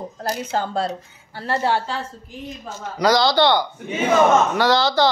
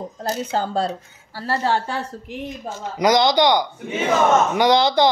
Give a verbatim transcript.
అలాగే సాంబారు. అన్నదాత సుఖీ భవ. అన్నదాత సుఖీ భవ. అన్నదాత